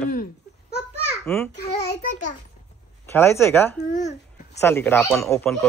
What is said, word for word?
पप्पा खेळायचं का खेळायचंय का चाल इकडे आपण ओपन करू